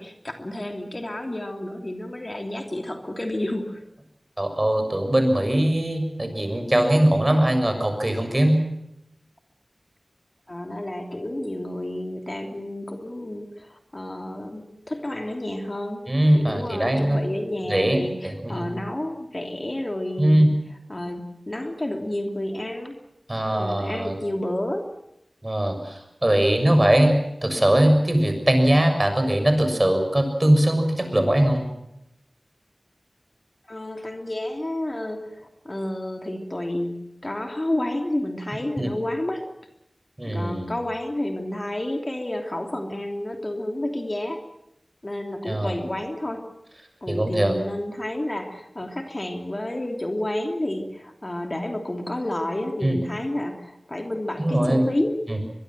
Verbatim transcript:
cộng thêm những cái đó vô nữa thì nó mới ra giá trị thật của cái bill. Trời ơi, tưởng bên Mỹ đại diện cho ngắn gọn lắm, ai ngờ cầu kỳ không kém. Ờ, nên là, kiểu, nhiều người người ta cũng, ờ, thích nấu ăn ở nhà hơn, Ừm, kiểu, à, thì ờ, đấy, chuẩn nó bị ở nhà rồi, rẻ, ờ, ừm, nấu rẻ rồi, ừm, ờ, nấu cho được nhiều người ăn, ờ, ăn được ờ. nhiều bữa. Ờ, vậy nếu vậy thực sự ấy, cái việc tăng giá bạn có nghĩ nó thực sự có tương xứng với cái chất lượng quán hông? Ờ, tăng giá, ơ, ờ, thì tùy, có quán thì mình thấy là nó quá mắc, còn có Ừm, quán thì mình thấy cái, ơ, khẩu phần ăn nó tương ứng với cái giá, nên là cũng tùy ờ, quán thôi. thì Ừ, cũng thì thiệt, mình nên thấy là, ờ, khách hàng với chủ quán thì, ờ, để mà cùng có lợi á, thì mình ừm, thấy là phải minh bạch đúng cái rồi, chi phí. ừm.